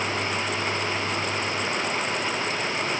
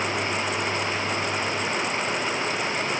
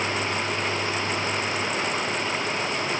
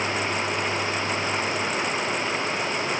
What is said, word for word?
(no speech)